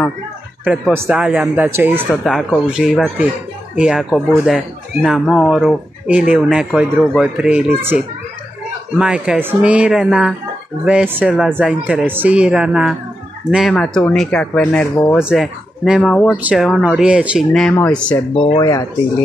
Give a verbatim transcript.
Pretpostavljam da će isto tako uživati i ako bude na moru ili u nekoj drugoj prilici. Majka je smirena, vesela, zainteresirana, nema tu nikakve nervoze, nema uopće ono riječi nemoj se bojati ili